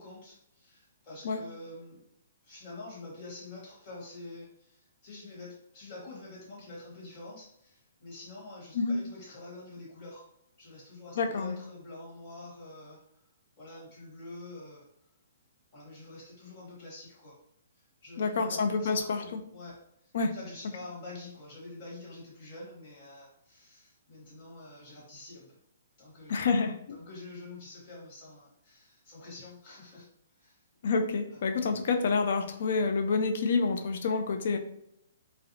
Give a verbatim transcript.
compte parce ouais. que finalement, je m'habille assez neutre. Enfin, c'est, tu sais, je, vêt... je la coupe de mes vêtements qui va être un peu différente, mais sinon, je ne suis mm-hmm. pas du tout extravagant au niveau des couleurs. Je reste toujours assez neutre, blanc, noir, euh, voilà, un pull bleu. Euh, voilà, mais je veux rester toujours un peu classique, quoi. Je... D'accord, c'est un peu passe-partout. Ouais. Ouais. C'est ça que je suis okay. pas un baggy, quoi. J'avais des baggy quand j'étais plus jeune, mais euh, maintenant, euh, j'ai rapetissi un peu. Tant que, je... tant que j'ai le genou qui se ferme sans, sans pression. Ok. Bah écoute, en tout cas, tu as l'air d'avoir trouvé le bon équilibre entre justement le côté